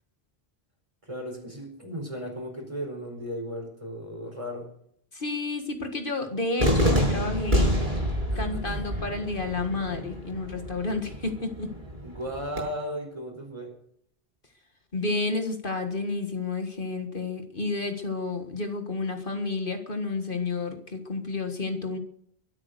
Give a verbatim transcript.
Claro, es que sí, suena como que tuvieron un día igual todo raro. Sí, sí, porque yo de hecho hoy trabajé cantando para el Día de la Madre en un restaurante. Guau, ¿y cómo te fue? Bien, eso estaba llenísimo de gente y de hecho llegó como una familia con un señor que cumplió ciento uno.